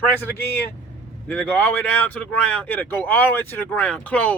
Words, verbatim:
press it again, then it go all the way down to the ground. It'll go all the way to the ground, close.